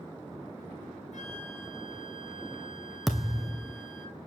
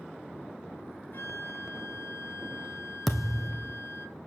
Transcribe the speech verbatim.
(no speech)